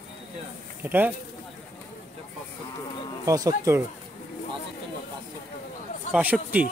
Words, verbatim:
এটা পঁচাত্তর, পঁচাত্তর না পাঁচষট্টি।